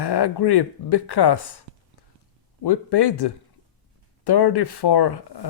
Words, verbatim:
I agree, because we paid thirty-four